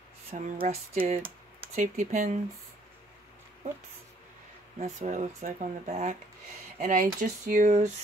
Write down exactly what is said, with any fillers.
some rusted safety pins. Whoops. That's what it looks like on the back. And I just use